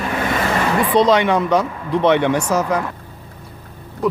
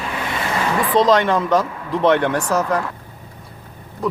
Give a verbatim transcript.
Bu sol aynamdan Dubai'yle mesafem.